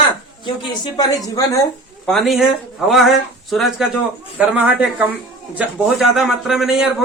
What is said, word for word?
क्योंकि इसी पर ही जीवन है, पानी है, हवा है, सूरज का जो गर्माहट है कम बहुत ज्यादा मात्रा में नहीं है।